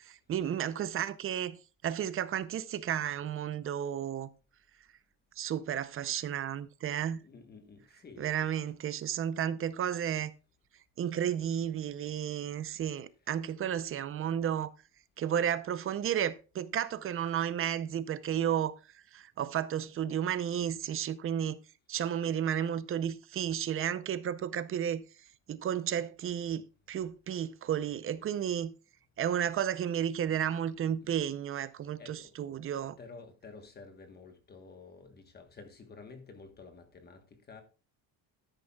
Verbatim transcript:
Mi- mi- questa anche la fisica quantistica è un mondo super affascinante, eh? Mm, mm, mm, sì, sì. Veramente, ci sono tante cose incredibili, sì, anche quello sì, è un mondo che vorrei approfondire. Peccato che non ho i mezzi perché io ho fatto studi umanistici, quindi diciamo mi rimane molto difficile anche proprio capire i concetti più piccoli e quindi è una cosa che mi richiederà molto impegno, ecco, molto Eh, studio. però, però serve molto, diciamo, serve sicuramente molto la matematica